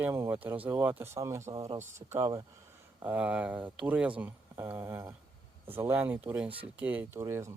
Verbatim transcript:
підтримувати, розвивати саме зараз цікаве е, туризм, е, зелений туризм, сільський туризм.